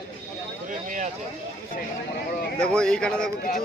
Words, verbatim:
দেখো এইখানে দেখো কিছু